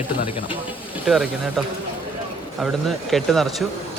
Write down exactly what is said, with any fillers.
കെട്ട് നിറയ്ക്കണം. കെട്ട് നിറയ്ക്കണം കേട്ടോ. അവിടുന്ന് കെട്ട് നിറച്ചു.